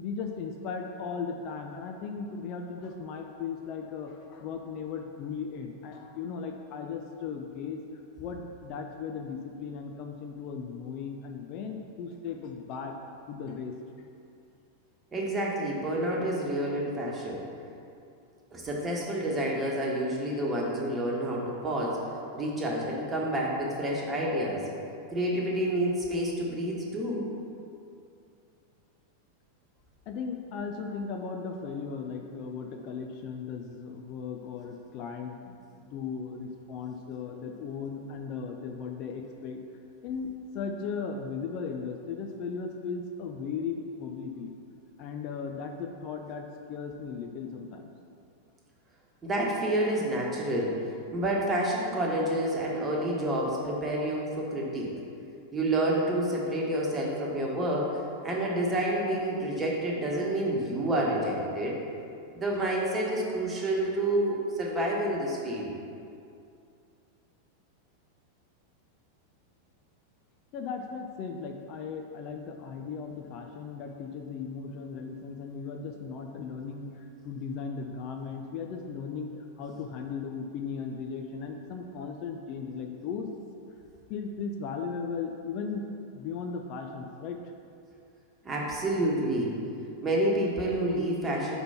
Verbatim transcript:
we just inspired all the time, and I think we have to just might feels like uh, work never truly end. And you know, like I just uh, guess what that's where the discipline and comes into a knowing and when to step back to the rest. Exactly, burnout is real in fashion. Successful designers are usually the ones who learn how to pause, recharge, and come back with fresh ideas. Creativity needs space to breathe too. I think I also think about the failure, like uh, what a collection does work or client do response uh, their own and uh, their, what they expect. In such a visible industry, just failures feels a very publicly, and uh, that's the thought that scares me little sometimes. That fear is natural, but fashion colleges and early jobs prepare you for critique. You learn to separate yourself from your work, and a design being rejected doesn't mean you are rejected. The mindset is crucial to survive in this field. Yeah, that's makes sense. Like I, I like the idea of the fashion that teaches the emotion, resistance, and we are just not learning to design the garments. We are just learning how to handle the opinion, rejection, and some constant change. Like those skills feels valuable even beyond the fashions, right? Absolutely. Many people who leave fashion